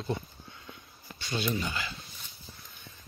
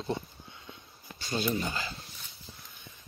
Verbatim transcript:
고 부러졌나봐요.